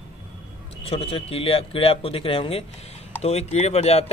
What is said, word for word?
छोटे छोटे कीड़े कीड़े आपको दिख रहे होंगे। तो एक कीड़े पर जाते